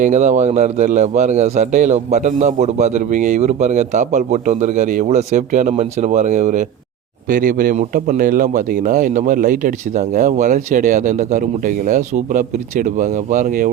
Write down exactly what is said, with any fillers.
எங்கே தான் வாங்கினாரு தெரியல. பாருங்கள் சட்டையில் பட்டன் தான் போட்டு பார்த்துருப்பீங்க. இவர் பாருங்கள் தாப்பால் போட்டு வந்திருக்காரு. எவ்வளோ சேஃப்டியான மனுஷனை பாருங்கள் இவர். பெரிய பெரிய முட்டை பண்ணையெல்லாம் பார்த்தீங்கன்னா இந்த மாதிரி லைட் அடிச்சு தாங்க வளர்ச்சி அடையாத இந்த கருமுட்டைகளை சூப்பராக பிரித்து எடுப்பாங்க. பாருங்கள்